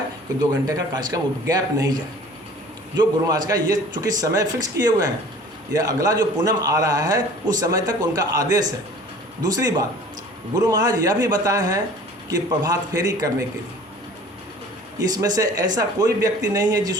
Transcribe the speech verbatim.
कि दो घंटे का कार्यक्रम गैप नहीं जाए, जो गुरु महाराज का ये चूँकि समय फिक्स किए हुए हैं, यह अगला जो पूनम आ रहा है उस समय तक उनका आदेश है। दूसरी बात, गुरु महाराज यह भी बताए हैं कि प्रभात फेरी करने के लिए इसमें से ऐसा कोई व्यक्ति नहीं है जिस